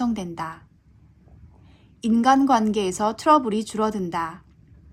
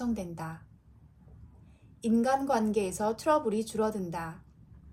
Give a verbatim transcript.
형성된다. 인간관계에서 트러블이 줄어든다.